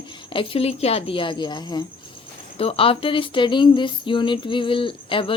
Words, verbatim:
Actually क्या दिया गया है। तो after studying this unit we will able